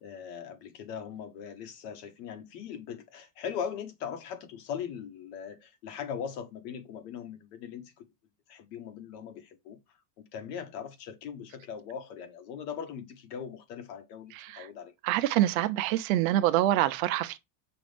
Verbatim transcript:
آآ قبل كده هم ب لسه شايفين يعني في بت حلو أوي إن أنتِ بتعرفي حتى توصلي ل لحاجة وسط ما بينِك وما بينهم، من بين اللي أنتِ كنتِ بتحبيه وما بين اللي هم بيحبوه، وبتعمليها بتعرفي تشاركيهم بشكل أو بآخر يعني، أظن ده برضه مديكِ جو مختلف عن الجو اللي أنتِ متعودة عليه. عارف أنا ساعات باحس إن أنا بادوّر على الفرحة فيهم.